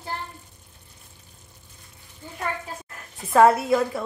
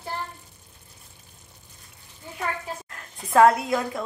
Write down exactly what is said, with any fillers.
Si Sally yun.